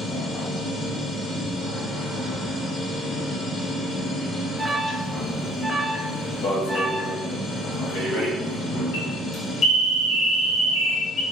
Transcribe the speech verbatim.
Okay, ready?